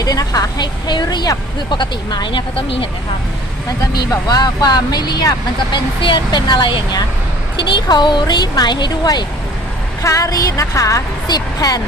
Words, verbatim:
ด้วยนะคะให้ให้เรียบคือปกติไม้เนี่ยเขาจะมีเห็นไหมคะมันจะมีแบบว่าความไม่เรียบมันจะเป็นเสี้ยนเป็นอะไรอย่างเงี้ยที่นี่เขารีดไม้ให้ด้วยค่ารีดนะคะสิบแผ่น